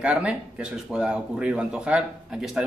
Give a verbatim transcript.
carne que se les pueda ocurrir o antojar. Aquí estaremos